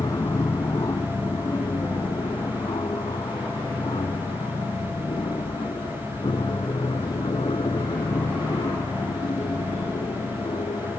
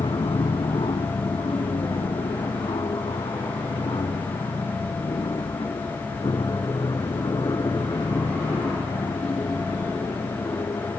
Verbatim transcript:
(no speech)